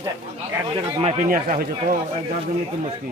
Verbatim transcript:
এক জায়গায় মাইপে নিয়ে আসা হয়েছে তো এক জায়গার জন্য একটু মুশকিল।